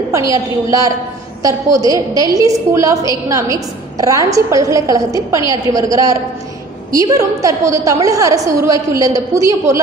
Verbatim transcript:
பணியாற்றியுள்ளார். தற்போது Delhi school of economics, Ranchi பல்கலைக்கழகத்தில் பணியாற்றி வருகிறார். இவரும் தற்போது தமிழக அரசு உருவாக்கியுள்ள இந்த புதிய பொருளாதார